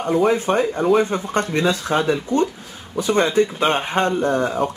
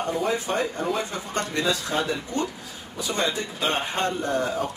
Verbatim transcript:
الواي فاي الواي فاي فقط بنسخ هذا الكود، وسوف يعطيك بطبيعة الحال أو